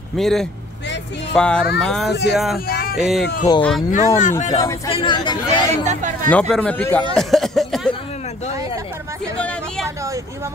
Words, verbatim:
Mire, farmacia económica. No, pero me pica.